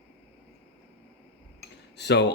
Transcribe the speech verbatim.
So